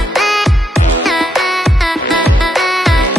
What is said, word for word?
(no speech)